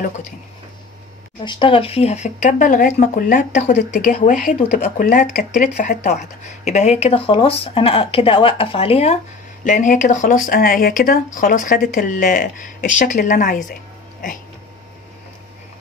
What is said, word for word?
لكم تاني. بشتغل فيها في الكبه لغايه ما كلها بتاخد اتجاه واحد وتبقى كلها اتكتلت في حته واحده. يبقى هي كده خلاص، انا كده اوقف عليها لان هي كده خلاص، انا هي كده خلاص خدت الشكل اللي انا عايزاه اهي.